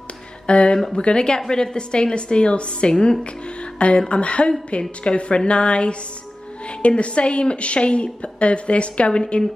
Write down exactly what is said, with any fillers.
Um, we're going to get rid of the stainless steel sink. Um, I'm hoping to go for a nice, in the same shape of this, going in